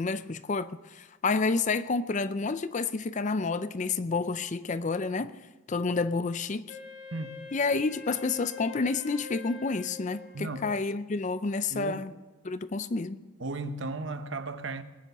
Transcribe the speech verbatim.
meu tipo de corpo, ao invés de sair comprando um monte de coisa que fica na moda, que nem esse borro chique agora, né? Todo mundo é borro chique. Hum. E aí, tipo, as pessoas compram e nem se identificam com isso, né? Porque Não. caíram de novo nessa cultura do consumismo. Ou então acaba caindo